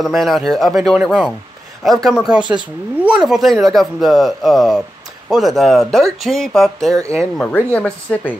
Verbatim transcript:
the man out here, I've been doing it wrong. I've come across this wonderful thing that I got from the, uh, what was it, uh, Dirt Cheap up there in Meridian, Mississippi.